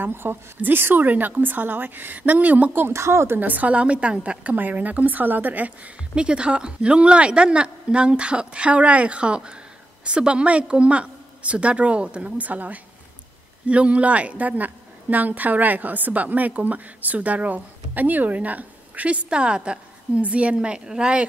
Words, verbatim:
am kho jisu rena kum sala wai nang niu makum thau to na sala mai tang ta kamai rena kum sala dar e mi ki tha lunglai dan na nang thau rai kho subam mai kuma sudaro to na kum sala wai lunglai dan na nang thau rai kho subam mai kuma sudaro ani rena krista ta zian mai rai